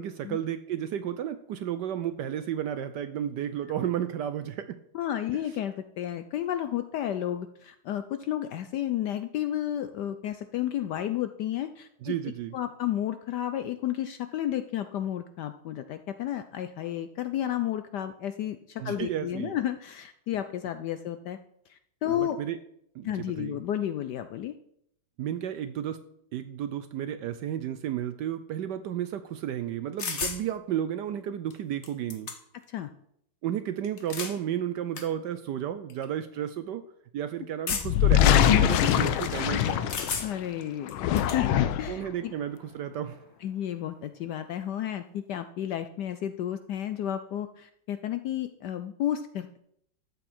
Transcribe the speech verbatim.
उनकी शक्ल देख के जैसे एक होता है ना, कुछ लोगों का मुँह पहले से ही बना रहता है, एकदम देख लो तो और मन खराब हो जाए। हाँ, ये कह सकते हैं। कई बार होता है लोग अ, कुछ लोग ऐसे नेगेटिव अ, कह सकते हैं उनकी वाइब होती है कि जी, जी, एक जी। तो आपका मूड खराब है, एक उनकी शक्लें देख के आपका मूड खराब हो जाता है। कहते हैं ना, आय हाय! कर दिया ना मूड खराब, ऐसी शक्ल जी, दिख रही है ऐसे ही। ना। जी, आपके साथ भी ऐसे होता है। बट तो मेरे हाँ जी, जी, जी, बताइए? बोलिए, बोलिए, आप बोलिए। मेन क्या है, एक दो दोस्त एक दो दोस्त मेरे ऐसे हैं जिनसे मिलते हो पहली बात तो हमेशा खुश रहेंगे। मतलब जब भी आप मिलोगे ना उन्हें कभी दुखी देखोगे ही नहीं। अच्छा, उन्हें कितनी भी प्रॉब्लम हो, मेन उनका मुद्दा होता है सो जाओ, ज़्यादा स्ट्रेस हो तो या फिर क्या नाम है, खुश तो रहना है, मतलब अपनी लाइफ में बैलेंस रखो। अरे! तो उन्हें देख के मैं भी खुश रहता हूँ। ये बहुत अच्छी बात है। हो हैं, ठीक है, आपकी लाइफ में ऐसे दोस्त हैं जो आपको कहते हैं ना कि अ, बूस्ट करते हैं।